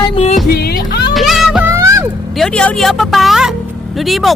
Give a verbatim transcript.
มือผีเอ้าอย่าเพิ่งเดี๋ยวเดี๋ยวเดี๋ยวป๊าป๊าดูดีบอก